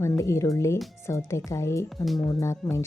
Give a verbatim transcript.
ಒಂದು ಈರುಳ್ಳಿ, ಸೌತೆಕಾಯಿ, ಒಂದು ಮೂರು ನಾಲ್ಕು ಮೆಣಸಿನ್ಕಾಯಿ